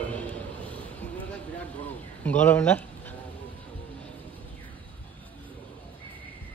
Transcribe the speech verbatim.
গরম না